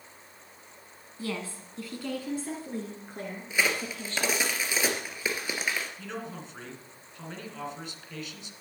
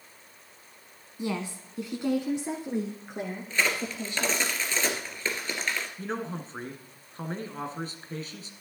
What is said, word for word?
Yes, if he gave himself leave, Claire, said Patience. You know, Humphrey, how many offers Patience